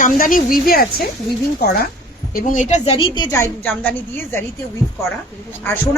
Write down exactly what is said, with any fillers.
জামদানি উইভে আছে, উইভিং করা, এবং এটা জারিতে জামদানি দিয়ে জারিতে উইভ করা আর